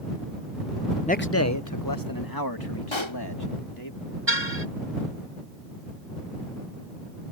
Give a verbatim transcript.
Next day, it took less than an hour to reach the ledge. David